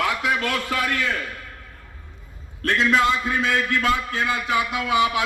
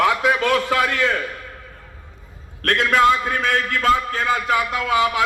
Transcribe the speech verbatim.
बातें बहुत सारी है, लेकिन मैं आखिरी में एक ही बात कहना चाहता हूं। आप